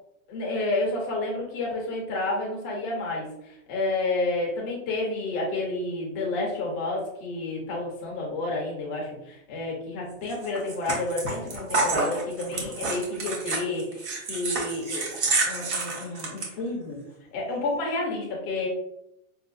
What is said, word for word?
É, eu só, só lembro que a pessoa entrava e não saía mais. É, também teve aquele The Last of Us que tá lançando agora ainda, eu acho. É, que já tem a primeira temporada, agora tem a segunda temporada, que também é meio que G T, que um, um, um fungo. É, é um pouco mais realista, porque